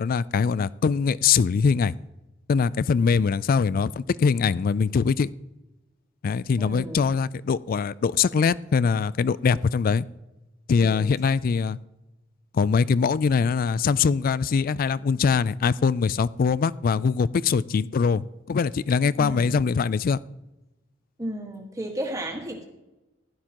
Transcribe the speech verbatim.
đó là cái gọi là công nghệ xử lý hình ảnh, tức là cái phần mềm ở đằng sau để nó phân tích cái hình ảnh mà mình chụp ấy chị. Đấy, thì nó mới cho ra cái độ gọi là độ sắc nét hay là cái độ đẹp ở trong đấy. Thì uh, hiện nay thì uh, có mấy cái mẫu như này, đó là Samsung Galaxy S hai mươi lăm Ultra này, iPhone mười sáu Pro Max và Google Pixel chín Pro. Có biết là chị đã nghe qua mấy dòng điện thoại này chưa? Ừ, thì cái hãng thì